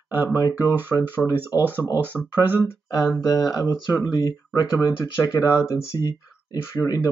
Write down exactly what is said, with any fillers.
uh, my girlfriend for this awesome, awesome present. And uh, I would certainly recommend to check it out and see if you're in the